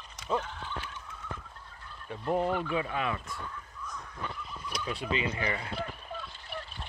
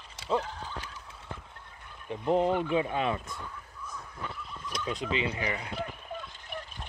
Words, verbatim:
Oh, the ball got out. It's supposed to be in here.